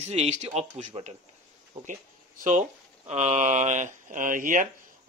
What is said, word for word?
This is H T of push button. Okay, so uh, uh, here